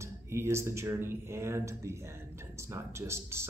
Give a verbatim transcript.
He is the journey and the end. It's not just